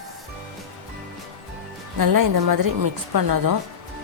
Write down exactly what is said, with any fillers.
நல்லா இந்த மாதிரி மிக்ஸ் பண்ணதும்